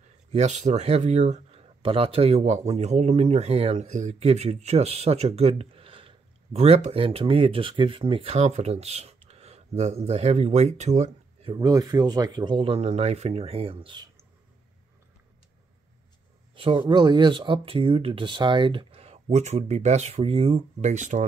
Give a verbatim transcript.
Yes, they're heavier, but I'll tell you what, when you hold them in your hand, it gives you just such a good grip, and to me, it just gives me confidence. The, the heavy weight to it, it really feels like you're holding a knife in your hands. So it really is up to you to decide which would be best for you based on